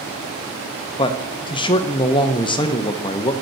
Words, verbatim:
But to shorten the long recital of my work